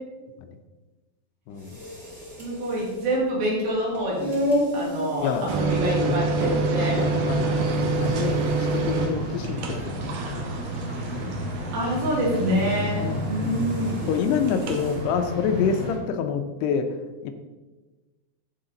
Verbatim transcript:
うん。すごい、全部勉強の方に、あの、いや、あの、身がいきましたよね。あ、そうですね。うーん。そう、今になって思うと、あ、それベースだったかもって、い